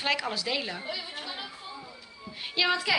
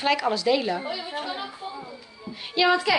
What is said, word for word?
gelijk alles delen. Ja, want kijk.